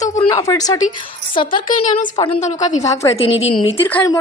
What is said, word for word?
महत्त्वपूर्ण अपडेटसाठी सतर्क न्यूज पाटण तालुका विभाग प्रतिनिधी नितीन खैर